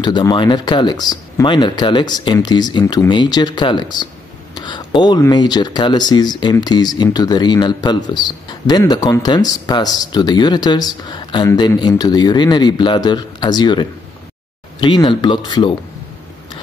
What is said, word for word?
to the minor calyx. Minor calyx empties into major calyx. All major calyces empties into the renal pelvis. Then the contents pass to the ureters and then into the urinary bladder as urine. Renal blood flow.